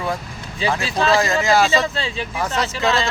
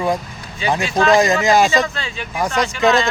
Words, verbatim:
आणि पुढे याने असंच असंच करत